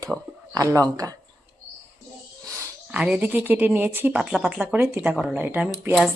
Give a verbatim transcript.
তো আর লঙ্কা। আর এদিকে কেটে নিয়েছি পাতলা পাতলা করে তিতা করলা। এটা আমি পেঁয়াজ